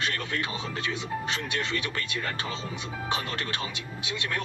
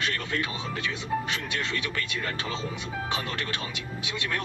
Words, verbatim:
是一个非常狠的角色，瞬间水就被浸染成了红色。看到这个场景，相信没有